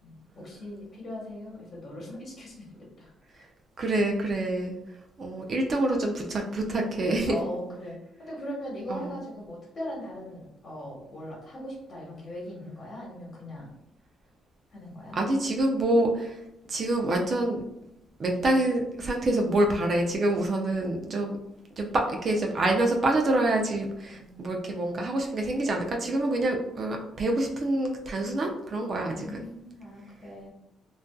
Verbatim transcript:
혹시 필요하세요? 그래서 너를 소개시켜주면 되겠다. 그래, 그래. 어, 일 등으로 좀 부탁, 부탁해. 어, 그래. 근데 그러면 이거 어, 해가지고 뭐 특별한 다른 어, 뭘 하고 싶다 이런 계획이 있는 거야? 아니면 그냥 하는 거야? 아니, 지금 뭐, 지금 완전 맥당인 상태에서 뭘 바래. 지금 우선은 좀, 좀 빠, 이렇게 좀 알면서 빠져들어야지 뭐 이렇게 뭔가 하고 싶은 게 생기지 않을까? 지금은 그냥 어, 배우고 싶은 단순한 그런 거야, 아직은. 아, 그래.